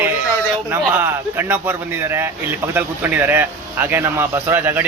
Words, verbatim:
ನಮ್ಮ ಕಣ್ಣಪ್ಪವ್ರು ಬಂದಿದ್ದಾರೆ, ಇಲ್ಲಿ ಪಕ್ಕದಲ್ಲಿ ಕೂತ್ಕೊಂಡಿದ್ದಾರೆ. ಹಾಗೆ ನಮ್ಮ ಬಸವರಾಜ್ ಅಗಡಿ